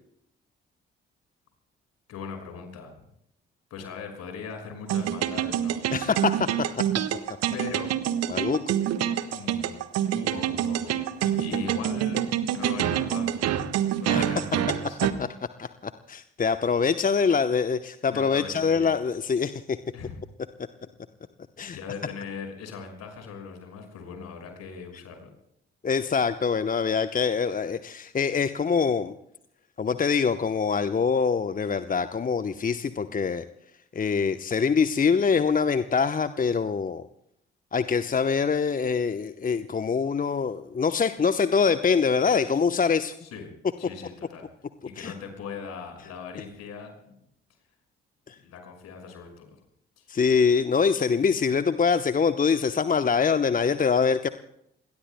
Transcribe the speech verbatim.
Qué buena pregunta. Pues a ver, podría hacer muchas maldades, ¿no? Pero... Salud. Y igual... Te aprovecha de la... De, te aprovecha de la... De, sí. Ya de tener esa ventaja sobre los demás, pues bueno, habrá que usarlo. Exacto, bueno, había que... eh, eh, eh, es como, como te digo, como algo de verdad, como difícil, porque eh, ser invisible es una ventaja, pero hay que saber eh, eh, eh, cómo uno... No sé, no sé, todo depende, ¿verdad? De cómo usar eso. Sí, sí, sí, total. Y que no te pueda la avaricia, la confianza sobre todo. Sí, no, y ser invisible tú puedes hacer como tú dices, esas maldades donde nadie te va a ver que